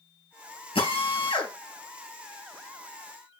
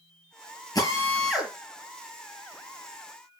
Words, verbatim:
(no speech)